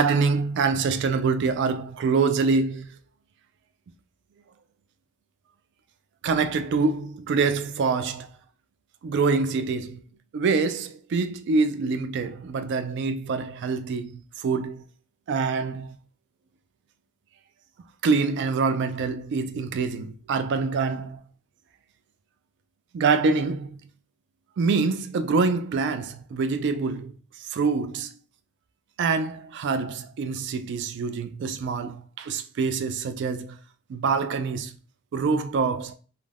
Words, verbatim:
Gardening and sustainability are closely connected to today's fast growing cities, where speech is limited, but the need for healthy food and clean environmental is increasing. Urban gar- gardening means growing plants, vegetable, fruits, and herbs in cities using small spaces such as balconies, rooftops,